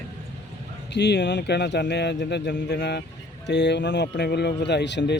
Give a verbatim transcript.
ਕੀ ਉਹਨਾਂ ਨੂੰ ਕਹਿਣਾ ਚਾਹੁੰਦੇ ਆ ਜਿਹਦਾ ਜਨਮ ਦਿਨ ਆ ਤੇ ਉਹਨਾਂ ਨੂੰ ਆਪਣੇ ਵੱਲੋਂ ਵਧਾਈ ਸੰਦੇਸ਼